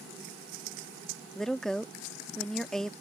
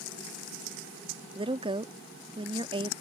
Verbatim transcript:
Little goat, when you're able,